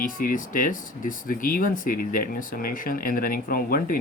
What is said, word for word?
series test. This is the given series, that means summation n running from one to